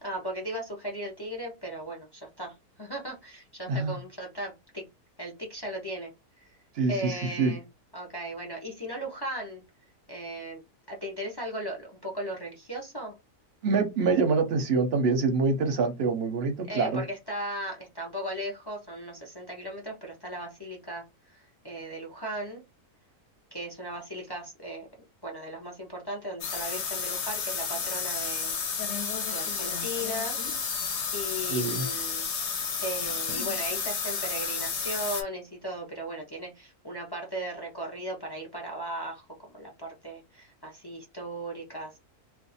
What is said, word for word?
Ah, porque te iba a sugerir el tigre, pero bueno, ya está. Ya está con, ya está, tic, el tic ya lo tiene. Sí, sí, sí, Eh, sí. ok, bueno, y si no Luján, eh, ¿te interesa algo, lo- lo- un poco lo religioso? Me, me llama la atención también, si es muy interesante o muy bonito, Eh, claro. porque está, está un poco lejos, son unos sesenta kilómetros, pero está la Basílica eh, de Luján, que es una basílica, eh, bueno, de las más importantes, donde está la Virgen de Luján, que es la patrona de, de Argentina. Y, Sí. mm, eh, y bueno, ahí se hacen peregrinaciones y todo, pero bueno, tiene una parte de recorrido para ir para abajo, como la parte así históricas.